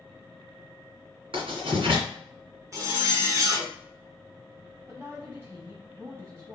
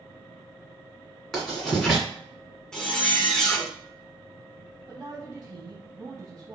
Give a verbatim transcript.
But neither did he, nor did his wife.